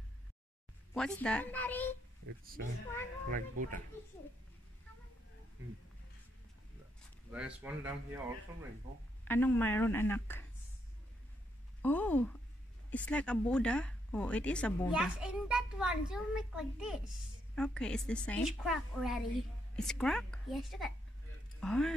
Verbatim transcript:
What's that? It's uh, like Buddha. Hmm. There's one down here also, rainbow. Anong mayroon, anak? Oh, it's like a Buddha. Oh, it is a Buddha. Yes, in that one, you make like this. Okay, it's the same. It's cracked already. It's cracked? Yes, look at. Oh.